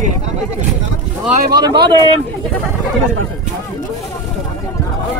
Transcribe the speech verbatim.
Hi, Martin, Martin!